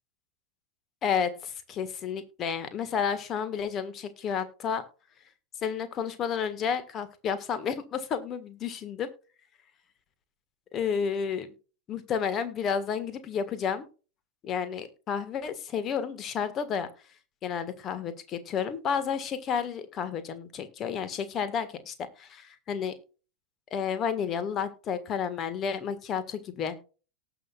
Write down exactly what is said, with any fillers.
Evet, kesinlikle. Mesela şu an bile canım çekiyor hatta. Seninle konuşmadan önce kalkıp yapsam mı yapmasam mı bir düşündüm. Ee, muhtemelen birazdan gidip yapacağım. Yani kahve seviyorum. Dışarıda da genelde kahve tüketiyorum. Bazen şekerli kahve canım çekiyor. Yani şeker derken işte hani e, vanilyalı, latte, karamelli, macchiato gibi.